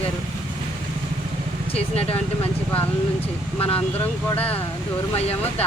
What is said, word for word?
గారు చేసినటువంటి మంచి పాలన నుంచి మన అందరం కూడా దూరం అయ్యాము.